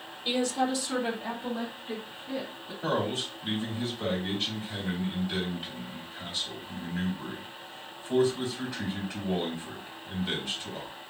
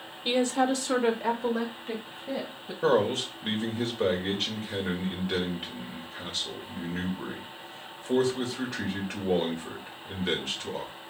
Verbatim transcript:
He has had a sort of epileptic fit. Charles, leaving his baggage and cannon in Dennington Castle near Newbury, forthwith retreated to Wallingford, and thence to Oxford.